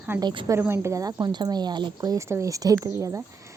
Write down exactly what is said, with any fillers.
అంటే ఎక్స్పెరిమెంట్ కదా, కొంచెం వేయాలి, ఎక్కువ వేస్తే వేస్ట్ అవుతుంది కదా.